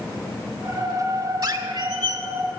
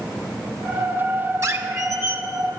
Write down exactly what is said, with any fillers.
(no speech)